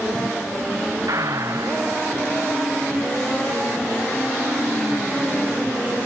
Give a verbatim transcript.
(no speech)